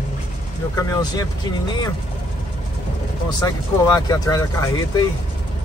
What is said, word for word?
Meu caminhãozinho é pequenininho, consegue colar aqui atrás da carreta e